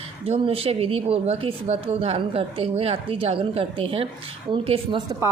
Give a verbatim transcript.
जो मनुष्य विधि पूर्वक इस व्रत को धारण करते हुए रात्रि जागरण करते हैं, उनके समस्त